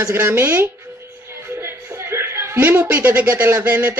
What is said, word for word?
Γραμμή. Μη μου πείτε δεν καταλαβαίνετε.